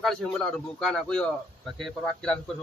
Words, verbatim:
Kalau sing mulai rembukan aku yo sebagai perwakilan